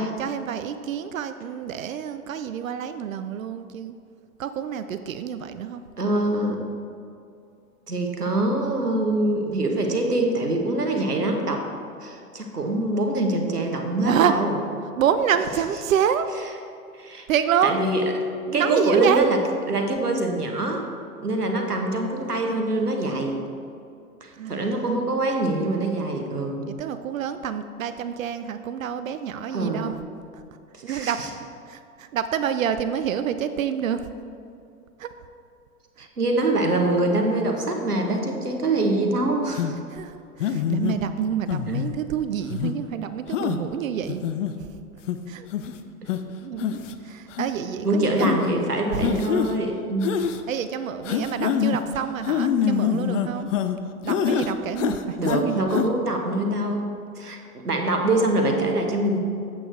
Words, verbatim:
Cho thêm vài ý kiến coi để có gì đi qua lấy một lần luôn, chứ có cuốn nào kiểu kiểu như vậy nữa không? Ờ, thì có Hiểu về trái tim, tại vì cuốn đó nó dày lắm, đọc chắc cũng bốn năm trăm trang, đọc không hết đâu. Bốn năm trăm trang? Thiệt luôn? Tại vì cái cuốn Hiểu đó là là cái version nhỏ, nên là nó cầm trong cuốn tay thôi nên nó dày. Thật ra nó cũng không có quá nhiều nhưng mà nó dày. Ừ. Vậy tức là cuốn lớn tầm ba trăm trang hả? Cũng đâu có bé nhỏ gì ừ. đâu. Đọc đọc tới bao giờ thì mới hiểu về trái tim được? Nghe nói bạn là một người đam mê đọc sách mà, ba trăm trang có gì gì đâu. Đam mê đọc nhưng mà đọc mấy thứ thú vị thôi, chứ không phải đọc mấy thứ buồn ngủ như vậy. Ở vậy vậy muốn chữa lành thì phải vậy thôi. Ở vậy cho mượn nghĩa mà đọc chưa đọc xong mà hả? Cho mượn luôn được không? Đọc cái gì đọc kể. Được, đâu có muốn đọc nữa đâu. Bạn đọc đi xong rồi bạn kể lại cho mình.